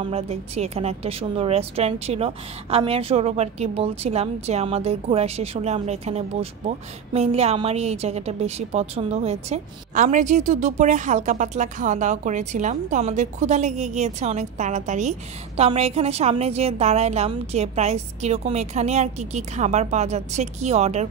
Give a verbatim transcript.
আমরা দেখছি এখানে একটা সুন্দর রেস্টুরেন্ট ছিল। আমি আর সৌরভ আর কি বলছিলাম যে আমাদের ঘোরা শেষ হলে আমরা এখানে বসবো। মেইনলি আমারই এই জায়গাটা বেশি পছন্দ হয়েছে। আমরা যেহেতু দুপুরে হালকা পাতলা খাওয়া দাওয়া করেছিলাম, তো আমাদের ক্ষুধা লেগে গিয়েছে অনেক তাড়াতাড়ি। তো আমরা এখানে সামনে যে দাঁড়াইলাম যে প্রাইস কীরকম এখানে আর কি কি খাবার পাওয়া যাচ্ছে, কি অর্ডার